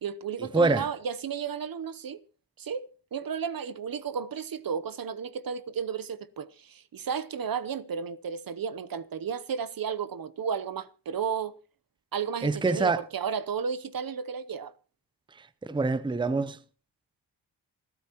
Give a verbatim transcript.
Y los publico Y en todos fuera. lados y así me llegan alumnos, sí, sí, ni un problema. Y publico con precio y todo, cosa de no tener que estar discutiendo precios después. Y sabes que me va bien, pero me interesaría, me encantaría hacer así algo como tú, algo más pro, algo más Es que entretenido, esa, porque ahora todo lo digital es lo que la lleva. por ejemplo, digamos,